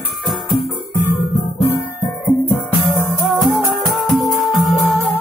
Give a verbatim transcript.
(no speech)